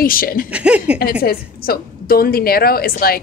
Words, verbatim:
and it says, so don dinero is like